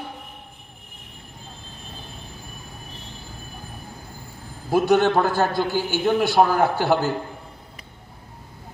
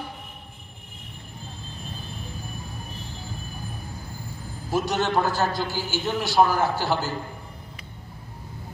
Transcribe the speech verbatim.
বুদ্ধদেব ভট্টাচার্যকে এই জন্য স্মরণ রাখতে হবে,